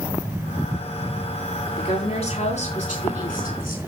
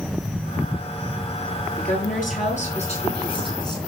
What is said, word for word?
The governor's house was to the east of the center.